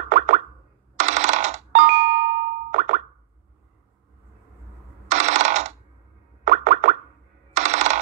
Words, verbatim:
(no speech)